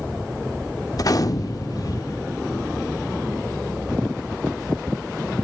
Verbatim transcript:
(no speech)